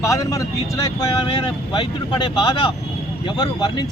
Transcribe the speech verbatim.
బాధను మనం తీర్చలేకపోయామే, వైద్యుడు పడే బాధ ఎవరు వర్ణించ